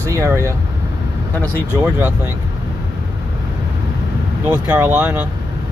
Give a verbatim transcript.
area, Tennessee, Georgia, I think, North Carolina.